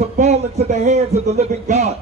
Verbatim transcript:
to fall into the hands of the living God.